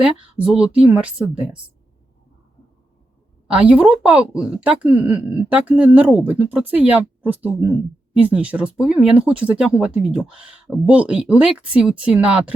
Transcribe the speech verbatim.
це золотий Мерседес. А Європа так, так не, не робить. Ну, про це я просто ну, пізніше розповім. Я не хочу затягувати відео. Бо лекції ці на